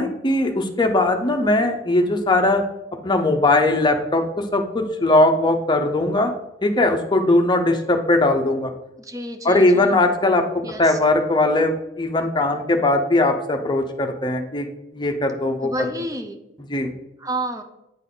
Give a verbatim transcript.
कि उसके बाद ना मैं ये जो सारा अपना मोबाइल, लैपटॉप को सब कुछ लॉक वॉक कर दूँगा, ठीक है? उसको डू नॉट डिस्टर्ब पे डाल दूँगा। जी, जी, और जी। इवन आजकल आपको पता है यस। वर्क वाले इवन काम के बाद भी आपसे अप्रोच करते हैं कि ये कर दो, वो कर दो। वही। जी, हाँ।